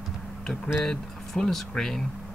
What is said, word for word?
to create a full screen